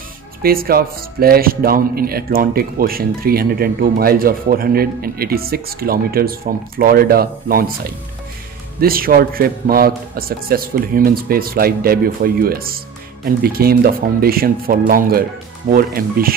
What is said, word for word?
Spacecraft splashed down in Atlantic Ocean three hundred two miles or four hundred eighty-six kilometers from Florida launch site. This short trip marked a successful human spaceflight debut for U S and became the foundation for longer, more ambitious